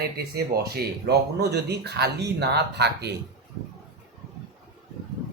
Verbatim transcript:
এসে বসে, লগ্ন যদি খালি না থাকে